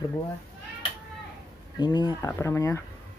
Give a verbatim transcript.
Berbuah. Ini apa namanya?